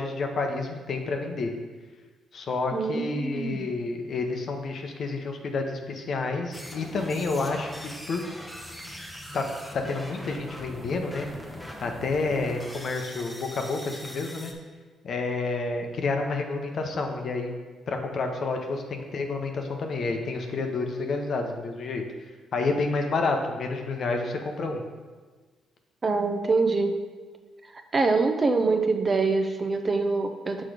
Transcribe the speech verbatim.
de aquarismo tem para vender. Só que eles são bichos que exigem uns cuidados especiais. E também eu acho que por tá, tá tendo muita gente vendendo, né? Até comércio boca a boca assim mesmo, né? É, criaram uma regulamentação. E aí, para comprar axolote, você tem que ter regulamentação também. E aí tem os criadores legalizados do mesmo jeito. Aí é bem mais barato, menos de mil reais você compra um. Ah, entendi. É, eu não tenho muita ideia, assim, eu tenho, eu